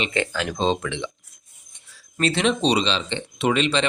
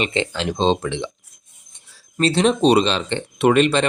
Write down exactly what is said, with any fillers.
നിങ്ങൾക്ക് അനുഭവപ്പെടുക. മിഥുനക്കൂറുകാർക്ക് തൊഴിൽപരമായ